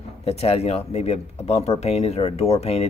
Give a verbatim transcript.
that's had, you know, maybe a, a bumper painted or a door painted.